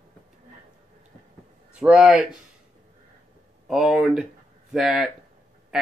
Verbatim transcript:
That's right. Owned that